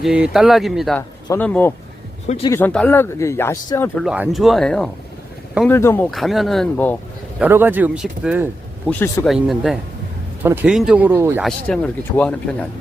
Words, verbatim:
이 딸락입니다. 저는 뭐 솔직히 전 딸락 야시장을 별로 안 좋아해요. 형들도 뭐 가면은 뭐 여러 가지 음식들 보실 수가 있는데 저는 개인적으로 야시장을 그렇게 좋아하는 편이 아니에요.